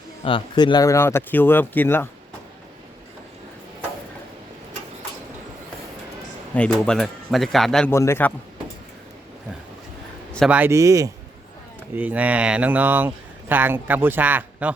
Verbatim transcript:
อ่ะขึ้นแล้วพี่น้องตะคริวเริ่มกินแล้วให้ดูบรรยากาศด้านบนด้วยครับสบายดีดีแน่น้องๆทางกัมพูชาเนาะ